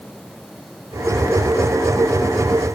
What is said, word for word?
(no speech)